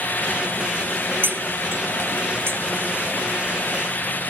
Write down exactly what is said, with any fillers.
(no speech)